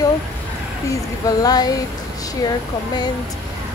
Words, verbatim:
Please give a like, share, comment,